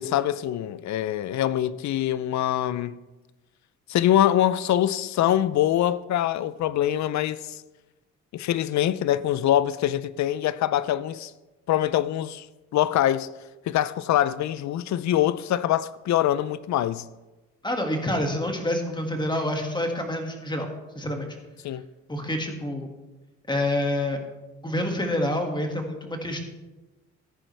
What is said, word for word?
sabe, assim, é realmente uma. Seria uma, uma solução boa para o problema, mas infelizmente, né, com os lobbies que a gente tem, ia acabar que alguns, provavelmente alguns locais ficassem com salários bem justos e outros acabassem piorando muito mais. Ah, não, e cara, se não tivesse governo federal, eu acho que só ia ficar mais justo no geral, sinceramente. Sim. Porque, tipo, é, governo federal entra muito uma questão